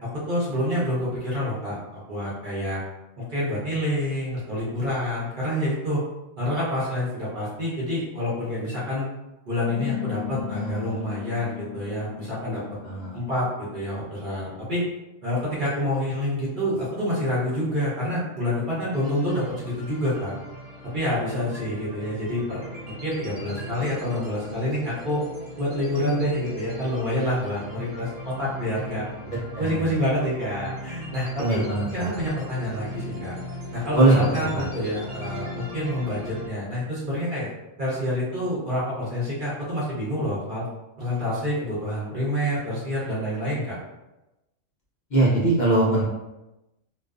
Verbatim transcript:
Aku tuh sebelumnya belum kepikiran loh Kak, buat kayak mungkin buat healing atau liburan, karena ya itu, karena kan penghasilan yang tidak pasti, jadi walaupun kayak misalkan bulan ini aku dapat agak Mmm, lumayan gitu ya, misalkan dapat heeh, empat gitu ya orderan, tapi, eee, ketika aku mau healing gitu, aku tuh masih ragu juga, karena bulan depan kan belum tentu dapat segitu juga kan. Tapi ya bisa sih gitu ya, jadi per mungkin tiga bulan sekali atau enam bulan sekali nih aku buat liburan deh gitu ya, kan lumayan lah buat me-refresh otak biar nggak pusing-pusing banget nih, Kak. Nah, tapi bener banget, mungkin aku Kak. punya pertanyaan lagi sih, Kak. Nah, kalau Boleh boleh, misalkan apa? gitu ya, eee, mungkin mem-budgetnya, nah itu sebenarnya kayak tersier itu berapa persen sih, Kak? Aku tuh masih bingung loh soal persentase kebutuhan primer, tersier, dan lain-lain, Kak. Iya, jadi kalau